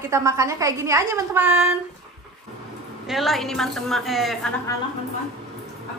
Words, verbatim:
Kita makannya kayak gini aja, teman-teman. Yalah, ini teman-teman, eh anak-anak, teman-teman.